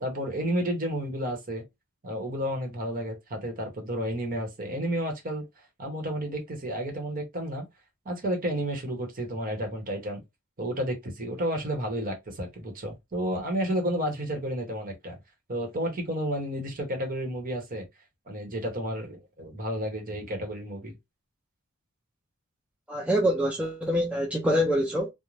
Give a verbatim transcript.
তারপর এনিমেটেড যে মুভিগুলো আছে ওগুলো অনেক ভালো লাগে সাথে। তারপর ধরো এনিমে আছে, এনিমেও আজকাল মোটামুটি দেখতেছি, আগে তেমন দেখতাম না। আজকাল একটা এনিমে শুরু করছি তোমার অ্যাটাক অন টাইটান, তো ওটা দেখতেছি, ওটাও আসলে ভালোই লাগতেছে আর কি, বুঝছো? তো আমি আসলে কোনো বাজ বিচার করি না তেমন একটা। তো তোমার কি কোনো মানে নির্দিষ্ট ক্যাটাগরির মুভি আছে, মানে যেটা তোমার ভালো লাগে, যে এই ক্যাটাগরির মুভি? আহ, হ্যাঁ বন্ধু, আসলে তুমি আহ, ঠিক কথাই বলেছো।